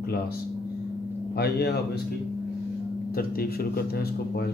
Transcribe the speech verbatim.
Glass. आइए अब इसकी तरतीब शुरू करते हैं। इसको बॉयल